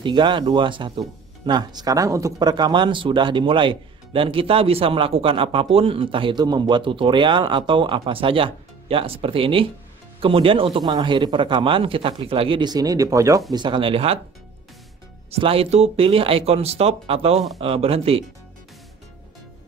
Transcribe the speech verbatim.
tiga, dua, satu. Nah, sekarang untuk perekaman sudah dimulai. Dan kita bisa melakukan apapun, entah itu membuat tutorial atau apa saja. Ya, seperti ini. Kemudian untuk mengakhiri perekaman, kita klik lagi di sini di pojok, bisa kalian lihat. Setelah itu pilih icon stop atau e, berhenti.